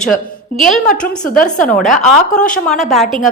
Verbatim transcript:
kill மற்றும் சுதர்சனோட ஆக்ரோஷமான பேட்டிங்க